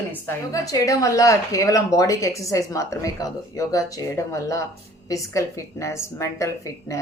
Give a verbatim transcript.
ఇస్తాయి. యోగా చేయడం వల్ల కేవలం బాడీకి ఎక్సర్సైజ్ మాత్రమే కాదు, యోగా చేయడం వల్ల ఫిజికల్ ఫిట్నెస్, మెంటల్ ఫిట్నెస్